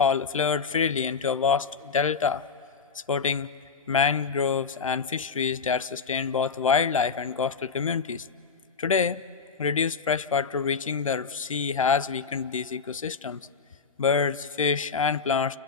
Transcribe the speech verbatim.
all flowed freely into a vast delta, supporting mangroves and fisheries that sustained both wildlife and coastal communities. Today, reduced freshwater reaching the sea has weakened these ecosystems. Birds, fish, and plants